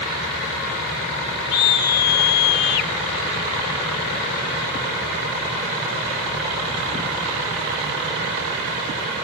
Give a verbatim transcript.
(no speech)